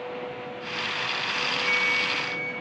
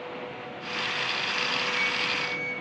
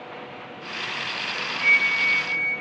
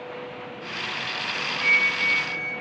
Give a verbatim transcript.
(no speech)